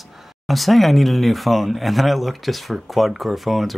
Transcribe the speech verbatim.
I'm saying I need a new phone, and then I looked just for quad-core phones